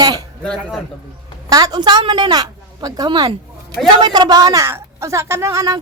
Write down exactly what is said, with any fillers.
Kat unsaon man din na pagkahuman. Unsa may trabaho na? Usa kanang anang